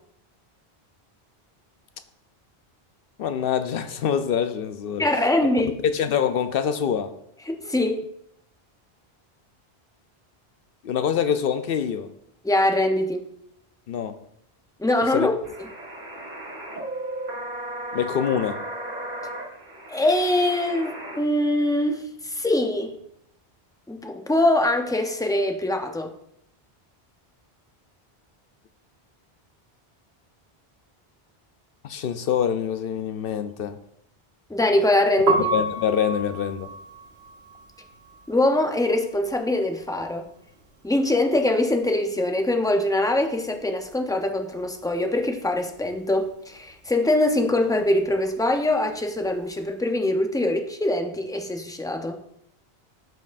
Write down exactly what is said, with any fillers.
Mannaggia, stavo Ti l'ascensore. arrendi? Che c'entra con, con casa sua? Sì, Una cosa che so anche io. ya, arrenditi. No. No, no, Questa no. è, Sì. è comune. E, mm, sì, Pu- può anche essere privato. Ascensore, l'unica cosa che mi viene in mente. Dai, Nicola, arrenditi. Mi arrendo, mi arrendo. mi arrendo. L'uomo è il responsabile del faro. L'incidente che ha visto in televisione coinvolge una nave che si è appena scontrata contro uno scoglio perché il faro è spento. Sentendosi in colpa per il proprio sbaglio, ha acceso la luce per prevenire ulteriori incidenti e si è suicidato.